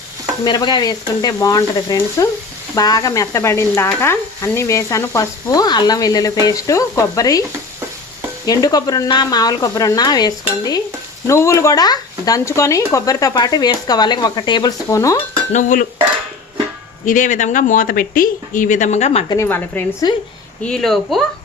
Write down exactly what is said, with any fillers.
మిరపకాయ వేసుకుంటే బాగుంటుంది ఫ్రెండ్స్. బాగా మెత్తబడిన దాకా అన్నీ వేసాను. పసుపు, అల్లం వెల్లుల్లి పేస్టు, కొబ్బరి, ఎండు కొబ్బరి ఉన్నా మామూలు కొబ్బరి ఉన్నా వేసుకోండి. నువ్వులు కూడా దంచుకొని కొబ్బరితో పాటు వేసుకోవాలి. ఒక టేబుల్ స్పూను నువ్వులు. ఇదే విధంగా మూత పెట్టి ఈ విధంగా మగ్గనివ్వాలి ఫ్రెండ్స్. ఈలోపు